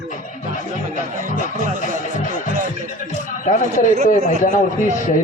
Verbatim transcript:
त्यानंतर येतोय मैदानावरती